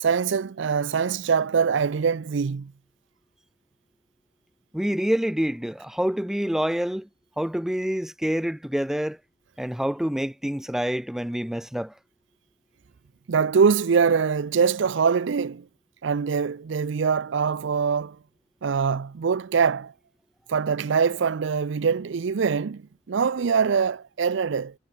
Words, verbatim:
Science uh, science chapter I didn't we. We really did. How to be loyal, how to be scared together, and how to make things right when we messed up. The those we are uh, just a holiday and they, they we are of uh, uh, boat cap for that life and uh, we didn't even now we are uh, earned.